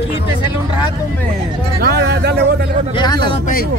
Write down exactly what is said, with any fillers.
Quíteselo un rato, hombre. No, dale, bótale, bótale. ¿Qué anda, don Pey?